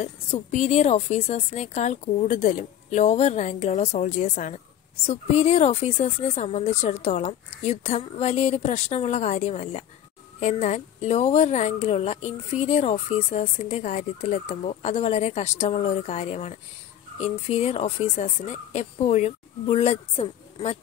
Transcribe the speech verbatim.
Superior ഓഫീസേഴ്സിനേക്കാൾ കൂടുതലും lower റാങ്കിലുള്ള സോൾജിയേഴ്സാണ്. Superior ഓഫീസേഴ്സിനെ സംബന്ധിച്ചിടത്തോളം യുദ്ധം വലിയൊരു പ്രശ്നമുള്ള കാര്യമല്ല. എന്നാൽ ലോവർ റാങ്കിലുള്ള ഇൻഫീരിയർ ഓഫീസേഴ്സിൻ്റെ കാര്യത്തിലെത്തുമ്പോൾ അത് വളരെ കഷ്ടമുള്ള ഒരു കാര്യമാണ്. ഇൻഫീരിയർ ഓഫീസേഴ്സിന് എപ്പോഴും ബുള്ളറ്റ്സും മറ്റ്